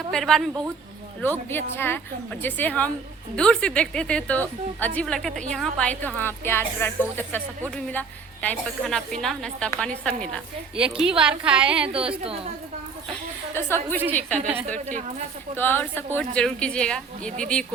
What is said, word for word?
परिवार में बहुत लोग भी अच्छा है, और जैसे हम दूर से देखते थे तो अजीब लगता था, यहाँ पर आए तो हाँ प्यार दुलार बहुत अच्छा सपोर्ट भी मिला, टाइम पर खाना पीना नाश्ता पानी सब मिला। एक ही बार खाए हैं दोस्तों तो सब कुछ ठीक था दोस्तों, ठीक। तो और सपोर्ट जरूर कीजिएगा ये दीदी को।